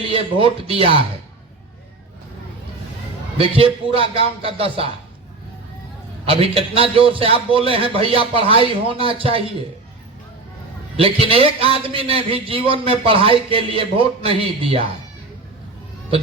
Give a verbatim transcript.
लिए वोट दिया है। देखिए पूरा गांव का दशा। अभी कितना जोर से आप बोले हैं भैया पढ़ाई होना चाहिए, लेकिन एक आदमी ने भी जीवन में पढ़ाई के लिए वोट नहीं दिया है।